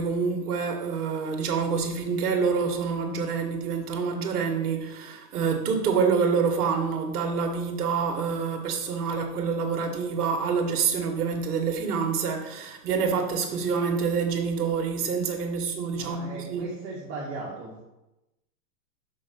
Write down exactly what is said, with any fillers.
comunque eh, diciamo così, finché loro sono maggiorenni, diventano maggiorenni, eh, tutto quello che loro fanno, dalla vita eh, personale a quella lavorativa, alla gestione ovviamente delle finanze, viene fatto esclusivamente dai genitori, senza che nessuno, diciamo Ah, e così... questo è sbagliato.